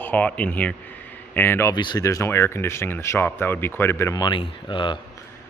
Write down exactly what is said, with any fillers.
hot in here. And obviously there's no air conditioning in the shop. That would be quite a bit of money uh,